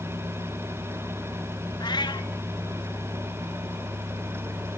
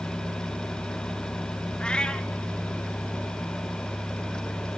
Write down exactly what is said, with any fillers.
(no speech)